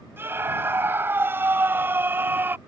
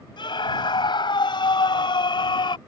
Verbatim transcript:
(no speech)